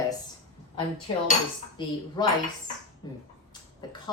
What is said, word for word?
this until this, the rice, the color